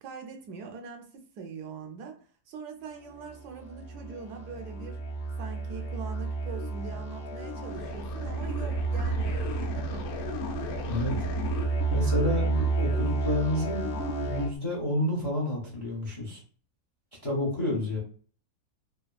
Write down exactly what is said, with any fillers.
kaydetmiyor, önemsiz sayıyor o anda. Sonra sen yıllar sonra bunu çocuğuna böyle bir sanki kulağına küpe olsun diye anlatmaya çalışıyorsun ama yok, gelmiyor. Evet. Mesela okuduklarımızın yüzde onunu falan hatırlıyormuşuz. Kitap okuyoruz ya.